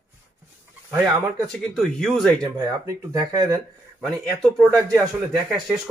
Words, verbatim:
ভাই আমার কাছে কিন্তু হিউজ আইটেম ভাই, আপনি একটু দেখায় দেন, মানে এত প্রোডাক্ট যে আসলে দেখায় শেষ